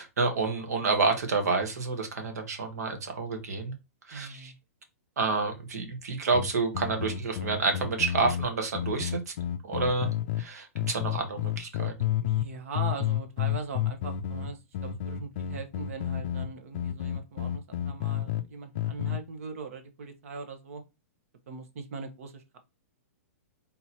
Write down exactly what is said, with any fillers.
ne, un unerwarteterweise so, das kann ja dann schon mal ins Auge gehen. Mhm. Äh, wie wie glaubst du, kann da durchgegriffen werden? Einfach mit Strafen und das dann durchsetzen oder gibt's da noch andere Möglichkeiten? Ja, also teilweise auch einfach, ne, ich glaube, es würde schon viel helfen, wenn halt dann irgendwie so jemand vom Ordnungsamt da mal jemanden anhalten würde oder die Polizei oder so. Ich glaube, da muss nicht mal eine große Strafe.